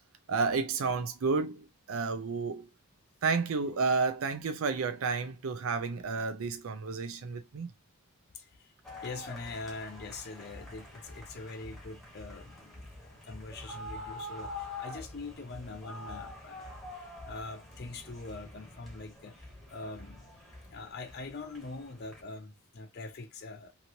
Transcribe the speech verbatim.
Uh, it sounds good. Uh, wo- thank you. Uh, thank you for your time to having uh, this conversation with me. Yes, Vinay, and yes, uh, the, the, it's, it's a very good uh, conversation with you. So I just need one uh, one uh, uh, things to uh, confirm. Like uh, um, I I don't know the um, uh, traffic's uh,